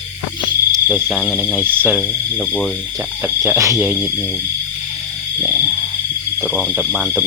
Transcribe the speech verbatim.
ដោយសារថ្ងៃថ្ងៃសិលរវល់ចាក់ទឹកចាក់យាយញាតិញោម Tụi con tập ban tập